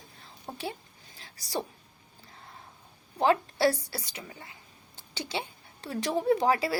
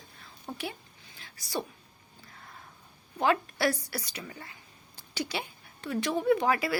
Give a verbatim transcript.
Okay, so what is stimuli, ठीक है। तो जो भी वॉट एवर